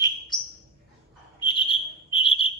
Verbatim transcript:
(no speech)